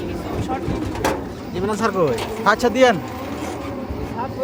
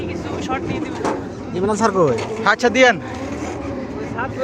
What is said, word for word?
দিবেন স্যার কই? আচ্ছা দিয়েন।